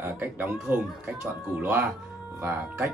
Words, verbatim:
à, cách đóng thùng, cách chọn củ loa và cách